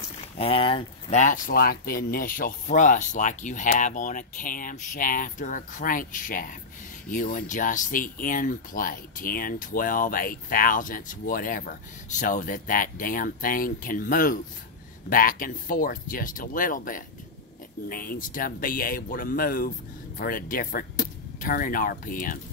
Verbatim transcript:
And that's like the initial thrust, like you have on a camshaft or a crankshaft. You adjust the end plate, ten, twelve, eight thousandths, whatever, so that that damn thing can move back and forth just a little bit. It needs to be able to move for the different turning R P M.